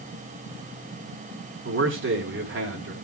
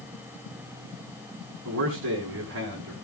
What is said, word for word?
The worst day we have had